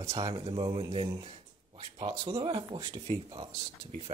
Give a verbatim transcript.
time at the moment than wash pots, although I've washed a few pots, to be fair.